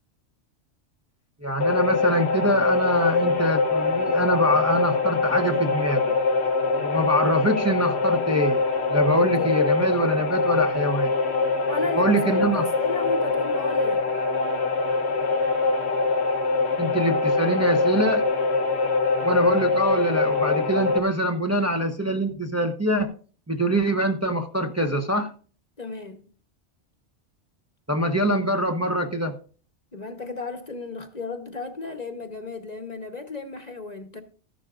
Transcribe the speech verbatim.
يعني انا مثلا كده، انا انت انا بع... انا اخترت حاجه في دماغي، وما بعرفكش ان اخترت ايه. لا بقول لك هي جماد ولا نبات ولا حيوان. وانا اللي بقول لك ان بسألك انا اسئلة وانت تقول لي اه لا. انت اللي بتساليني اسئله، وانا بقول لك اه ولا لا، وبعد كده انت مثلا بناء على الاسئله اللي انت سالتيها بتقولي لي بقى انت مختار كذا، صح؟ تمام. طب ما يلا نجرب مره كده. يبقى انت كده عرفت ان الاختيارات بتاعتنا لا اما جماد لا اما نبات لا اما حيوان.